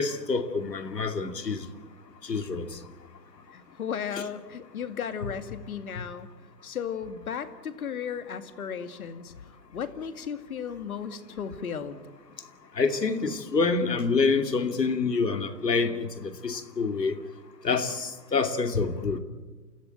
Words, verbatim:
Let's talk of my mass and cheese cheese rolls. Well, you've got a recipe now. So, back to career aspirations. What makes you feel most fulfilled? I think it's when I'm learning something new and applying it in a physical way. That's that sense of growth.